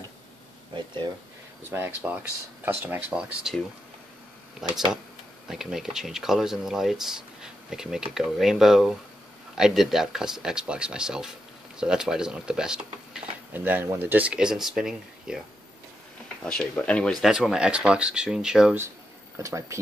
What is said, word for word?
right there is my Xbox, custom Xbox two. Lights up. I can make it change colors in the lights. I can make it go rainbow. I did that custom Xbox myself, so that's why it doesn't look the best. And then when the disc isn't spinning, here, I'll show you. But anyways, that's where my Xbox screen shows. That's my P C.